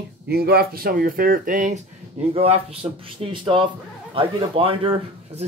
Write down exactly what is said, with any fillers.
You can go after some of your favorite things. You can go after some prestige stuff. I get a binder.